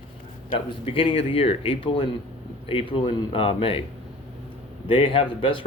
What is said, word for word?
That was the beginning of the year, April and April and uh, May. They have the best